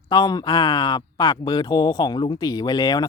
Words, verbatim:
ต้อมอ่าปากเบอร์โทรของลุงตีไว้แล้วนะ